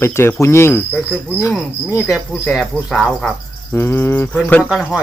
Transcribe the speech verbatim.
ไปเจอผู้หญิงไปเจอผู้หญิงมีแต่ผู้แสบผู้สาวครับอืมเพิ่นเพิ่นกันห้อย